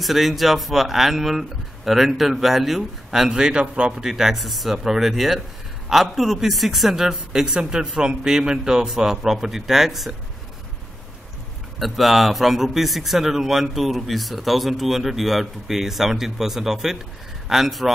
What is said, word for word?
range of uh, annual rental value and rate of property taxes uh, provided here. Up to rupees six hundred exempted from payment of uh, property tax. Uh, from rupees six hundred one to rupees one thousand two hundred you have to pay seventeen percent of it, and from